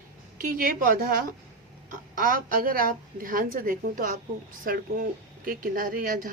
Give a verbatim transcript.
कि ये पौधा आप अगर आप ध्यान से देखो तो आपको सड़कों के किनारे या